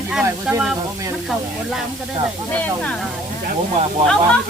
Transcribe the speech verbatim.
แต่ว่ามันเข้าโบราณก็ได้ได้แม่ค่ะผมว่าบอกว่า